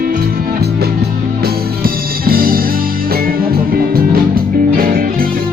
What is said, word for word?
(no speech)